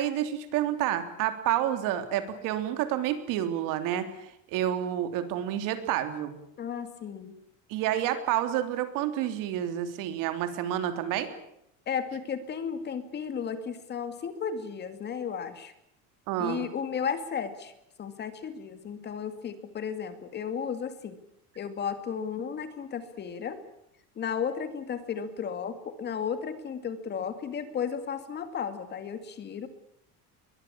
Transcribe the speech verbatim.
E deixa eu te perguntar, a pausa é porque eu nunca tomei pílula, né? Eu, eu tomo injetável. Ah, sim. E aí a pausa dura quantos dias, assim? É uma semana também? É, porque tem, tem pílula que são cinco dias, né, eu acho. E o Ah, meu é sete, são sete dias. Então eu fico, por exemplo, eu uso assim, eu boto um na quinta-feira, na outra quinta-feira eu troco, na outra quinta eu troco e depois eu faço uma pausa, daí eu tiro.